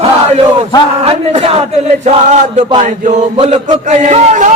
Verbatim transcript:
आयो छा अनजात लिछाद पंहिंजो मुल्क कयईं।